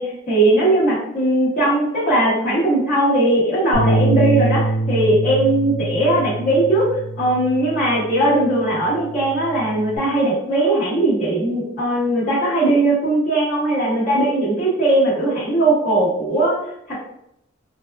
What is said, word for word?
Thì nếu như mà ừ, trong tức là khoảng tuần sau thì bắt đầu là em đi rồi đó, thì em sẽ đặt vé trước. Ờ, nhưng mà chị ơi, thường thường là ở Nha Trang á là người ta hay đặt vé hãng gì chị? Ờ, người ta có hay đi Phương Trang không, hay là người ta đi những cái xe mà kiểu hãng local của thành